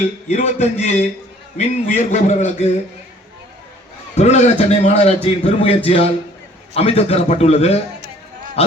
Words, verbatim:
இருபத்தஞ்சு மின் உயர் கோபுர விளக்கு பெருநகர சென்னை மாநகராட்சியின் பெருமுயற்சியால் அமைத்து தரப்பட்டுள்ளது.